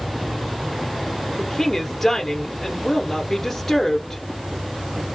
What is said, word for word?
The king is dining and will not be disturbed.